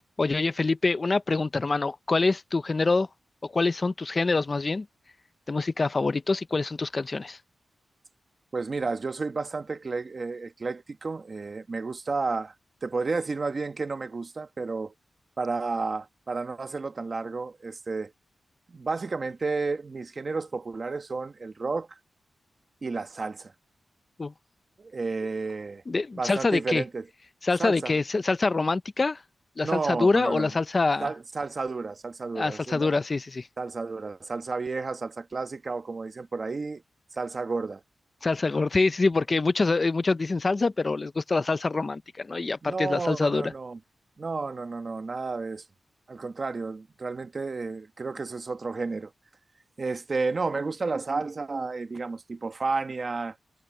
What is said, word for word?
Oye, oye, Felipe, una pregunta, hermano. ¿Cuál es tu género, o cuáles son tus géneros más bien, de música favoritos y cuáles son tus canciones? Pues mira, yo soy bastante ecle- eh, ecléctico. Eh, me gusta, te podría decir más bien que no me gusta, pero para, para no hacerlo tan largo, este, básicamente mis géneros populares son el rock y la salsa. Uh, Eh, de, ¿salsa Bastante de qué? diferentes. ¿Salsa de qué? Salsa. ¿Salsa romántica? ¿La salsa No, dura no, o la no. salsa... Sal- salsa dura, salsa Ah, dura. Esa salsa es la dura, sí, sí, sí. salsa dura. Salsa vieja, salsa clásica o como dicen por ahí, salsa gorda. Salsa gorda, sí, sí, sí, porque muchos, eh, muchos dicen salsa, pero les gusta la salsa romántica, ¿no? Y aparte es la No, salsa no, dura. no, no, no, no, no, nada de eso. Al contrario, realmente eh, creo que eso es otro género. Este, no, me gusta la salsa, eh, digamos, tipo Fania,